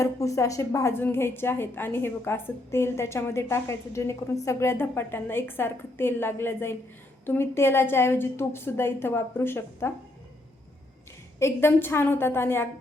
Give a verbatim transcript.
भरपूर असे भाजून घ्यायचे आहेत आणि हे बघा असं तेल त्याच्यामध्ये टाकायचं जेणेकरून सगळ्या धपाट्यांना एकसारखं तेल लागलं जाईल. तुम्ही तेलाच्या ऐवजी तूपसुद्धा इथं वापरू शकता. एकदम छान होतात आणि